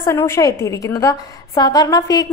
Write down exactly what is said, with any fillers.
സനൂഷ എത്തിയിരിക്കുന്നത്. സാധാരണ ഫേക്ക്